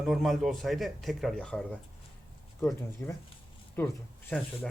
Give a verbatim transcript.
Normalde olsaydı tekrar yakardı. Gördüğünüz gibi durdu. Sensörler